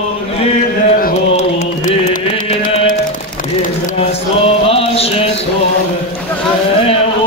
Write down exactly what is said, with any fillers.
Голубине, і зрасло ваше слове.